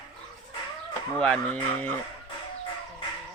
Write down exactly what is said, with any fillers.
เมื่อวานนี้